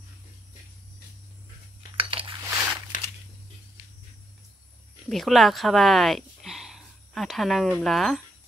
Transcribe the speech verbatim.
बेखौ लाखाबाय आथा नाङोब्ला